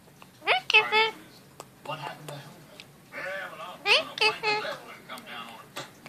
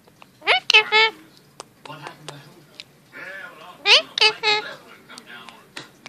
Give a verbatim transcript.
What happened to